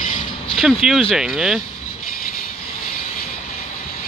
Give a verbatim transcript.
It's confusing, eh?